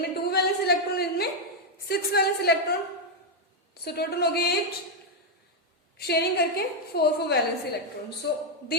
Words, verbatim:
में to valence electron, इनमें six valence electron, so total हो गए एट, शेयरिंग करके फोर फोर वैलेंस इलेक्ट्रॉन. सो